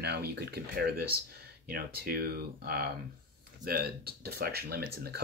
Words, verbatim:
Now you could compare this, you know, to um, the deflection limits in the code.